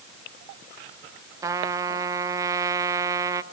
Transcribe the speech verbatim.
(no speech)